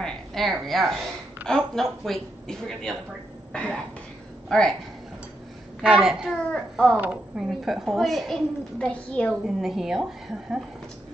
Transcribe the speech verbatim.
Alright, there we are. Oh, no, wait. You forgot the other part. Alright. Now After, then, oh, we're going to put holes put it in the heel. In the heel. Uh-huh.